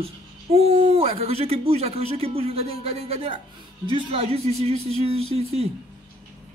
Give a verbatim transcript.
Ouh, il y a quelque chose qui bouge, il y a quelque chose qui bouge. Regardez, regardez, regardez. Juste là, juste ici, juste ici, juste ici.